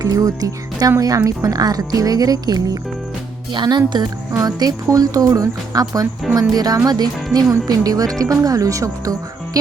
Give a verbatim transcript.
घातली होती, त्यामुळे आम्ही पण आरती वगैरे केली. यानंतर ते फूल तोडून आपण मंदिरामध्ये नेऊन पिंडीवरती पण घालू शकतो.